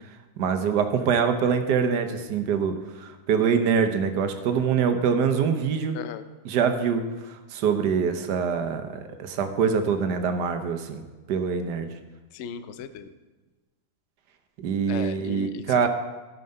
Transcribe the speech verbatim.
Mas eu acompanhava pela internet, assim, pelo, pelo Ei Nerd, né? Que eu acho que todo mundo, em pelo menos um vídeo, Aham. já viu sobre essa, essa coisa toda, né, da Marvel, assim, pelo Ei Nerd. Sim, com certeza. É, E, e, e você. cara,